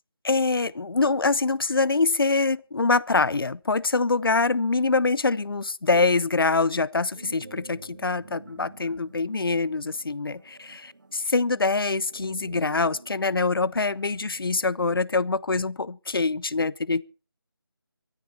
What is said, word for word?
É, não assim, não precisa nem ser uma praia, pode ser um lugar minimamente ali uns dez graus já tá suficiente, porque aqui tá tá batendo bem menos, assim, né. Sendo dez, quinze graus, porque, né, na Europa é meio difícil agora ter alguma coisa um pouco quente, né, teria